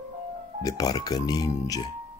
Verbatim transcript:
de parcă ninge